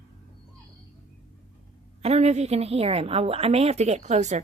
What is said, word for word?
I don't know if you can hear him. I, I may have to get closer.